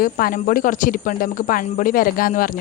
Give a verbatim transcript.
പനംപൊടി കുറച്ച് ഇരിപ്പുണ്ട്, നമുക്ക് പനംപൊടി വിരകാന്ന് പറഞ്ഞു.